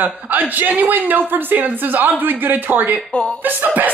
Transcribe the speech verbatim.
A genuine note from Santa that says I'm doing good at Target. Oh. This is the best